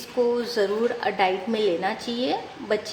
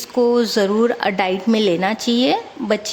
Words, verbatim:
इसको ज़रूर डाइट में लेना चाहिए। बच्चे